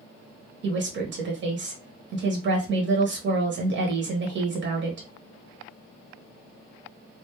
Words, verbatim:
he whispered to the face, and his breath made little swirls and eddies in the haze about it.